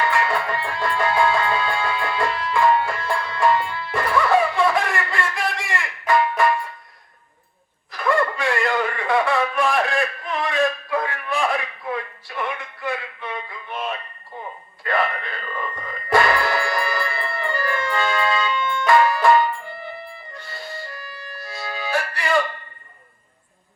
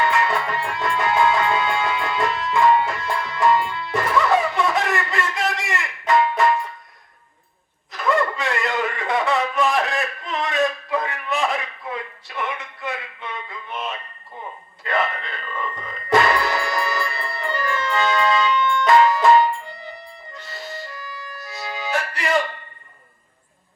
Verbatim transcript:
हमारे पूरे परिवार को छोड़कर भगवान को प्यारे हो गए।